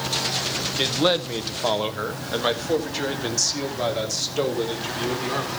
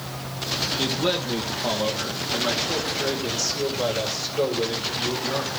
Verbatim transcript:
It led me to follow her, and my torture had been sealed by that stolen interview in your